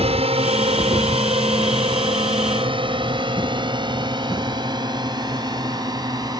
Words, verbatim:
(no speech)